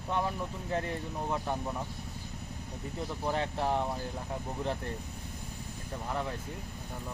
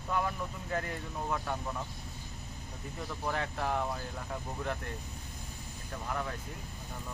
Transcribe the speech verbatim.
তো আমার নতুন গাড়ি এই জন্য ওভার টানবো না। দ্বিতীয়ত পরে একটা আমার এলাকায় বগুড়াতে একটা ভাড়া পাইছি, ওটা হলো